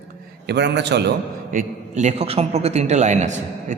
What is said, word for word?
এবার আমরা চলো এই লেখক সম্পর্কে তিনটে লাইন আছে, এই